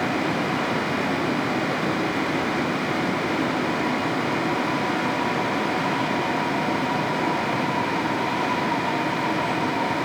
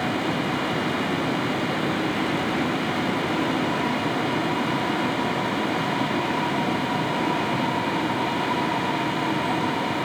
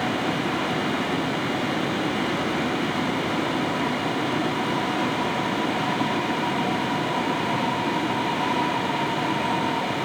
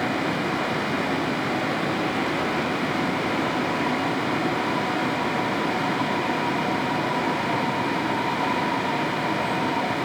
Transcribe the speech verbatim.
(no speech)